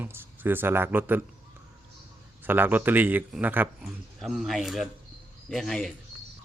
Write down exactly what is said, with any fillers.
ซื้อสลากลอตเตอรี่สลากลอตเตอรี่อีกนะครับทำให้แล้วเรียกให้